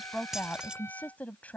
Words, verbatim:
broke out, it consisted of